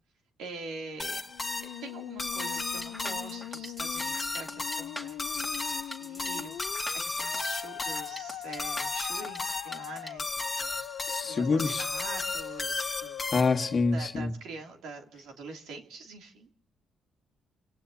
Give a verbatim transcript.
E tem algumas coisas que eu não gosto dos Estados Unidos, que é a questão da do filho, a questão dos shoot dos, eh, shootings que tem lá, né, do dos Seguros? assassinatos, Ah, dos sim, da das sim. crian da dos adolescentes, enfim.